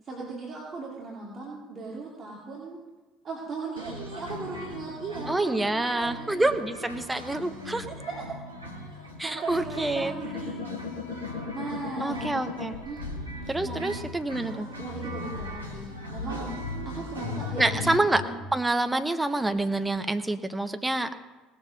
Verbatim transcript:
Seventeen itu aku udah pernah nonton baru tahun oh tahun ini aku baru ingat, iya. Oh iya, bisa-bisanya lupa. Sampai Oke. berkesan gitu. Nah Oke oke. Terus terus itu gimana tuh? wah itu bagus banget sih. Memang aku kerasa ya Nah, sama nggak? Pengalamannya sama nggak dengan yang NCT itu? Maksudnya